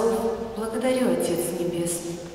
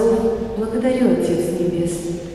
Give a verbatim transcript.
Благодарю, Отец Небесный.